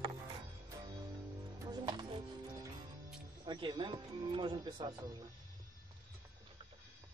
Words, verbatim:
Можем посмотреть. Окей, мы можем писаться уже.